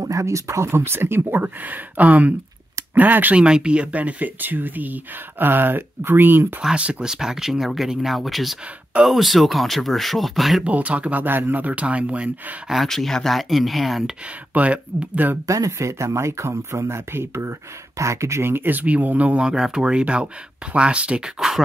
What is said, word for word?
don't have these problems anymore. Um, that actually might be a benefit to the uh, green plasticless packaging that we're getting now, which is oh so controversial, but we'll talk about that another time when I actually have that in hand. But the benefit that might come from that paper packaging is we will no longer have to worry about plastic crush